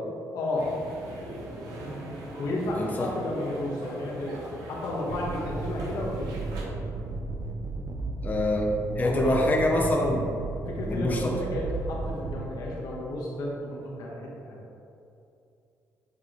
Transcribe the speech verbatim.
آه، هي تبقى حاجة مثلا فكره من ان هي المشتق. المشتقات تتحط في الجنب العيش بتاع الرز ده بتكون متوقع على حته ثانيه.